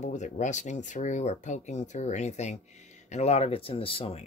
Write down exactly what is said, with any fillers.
with it rusting through or poking through or anything. And a lot of it's in the sewing.